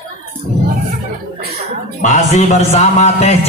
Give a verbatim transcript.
Masih bersama Teh